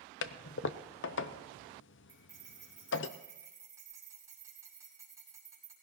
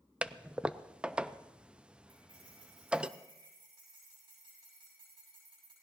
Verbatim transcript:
(no speech)